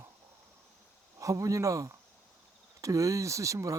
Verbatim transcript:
화분이나 저 여유 있으신 분